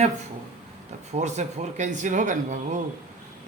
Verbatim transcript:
Four तो four से four cancel होगा ना बाबू।